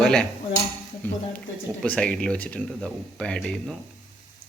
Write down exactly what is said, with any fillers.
അല്ലേ ഉപ്പ് സൈഡിൽ വെച്ചിട്ടുണ്ട്. ഇതാ ഉപ്പ് ആഡ് ചെയ്യുന്നു.